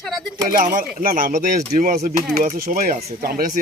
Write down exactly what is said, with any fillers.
সারাদিন তাহলে আমার না না আমাদের এসডিও আছে বিডিও আছে সবাই আছে তো আমরা